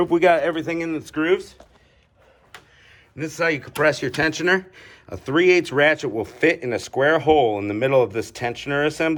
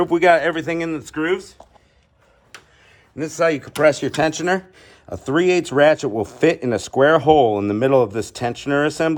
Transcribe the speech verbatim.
We got everything in the screws. And this is how you compress your tensioner. A three eighths ratchet will fit in a square hole in the middle of this tensioner assembly.